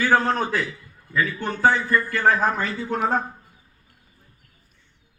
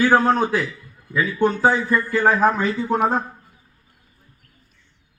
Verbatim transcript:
रमण होते यांनी कोणता इफेक्ट केला हा माहिती कोणाला?